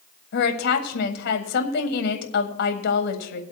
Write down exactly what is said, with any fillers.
Her attachment had something in it of idolatry.